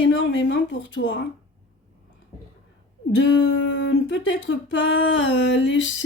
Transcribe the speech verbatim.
énormément pour toi de ne peut-être pas euh, laisser